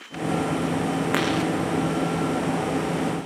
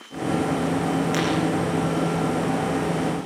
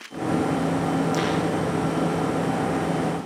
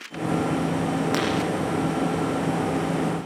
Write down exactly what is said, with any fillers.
(no speech)